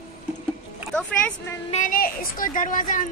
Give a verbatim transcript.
तो फ्रेंड्स मैंने इसको दरवाजा